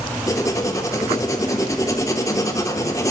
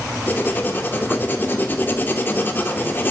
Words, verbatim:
(no speech)